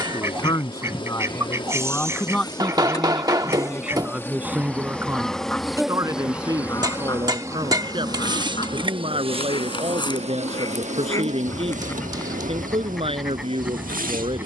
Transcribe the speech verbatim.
to return some that I had it for. I could not think of any explanation of his singular conduct. It started in season called on Colonel Shepard, to whom I related all the events of the preceding evening, including my interview with Floridian.